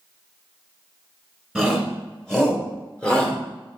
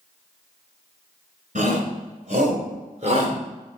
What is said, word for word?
(no speech)